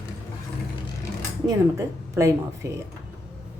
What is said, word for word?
ഇനി നമുക്ക് flame off ചെയ്യാം.